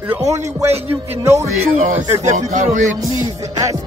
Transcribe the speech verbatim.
The only way you can know the truth is if you get on your knees and ask